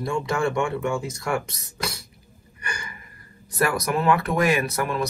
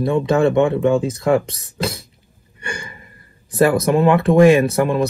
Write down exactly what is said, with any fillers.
No doubt about it with all these cups. So someone walked away and someone was